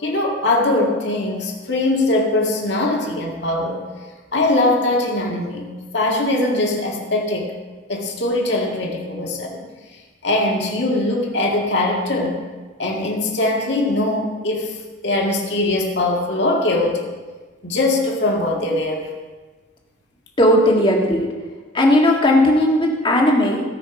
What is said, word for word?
You know, other things frames their personality and power. I love that in anime. Fashion isn't just aesthetic, it's storytelling twenty-four seven. And you look at the character and instantly know if they are mysterious, powerful, or chaotic, just from what they wear. Totally agreed. And you know, continuing with anime,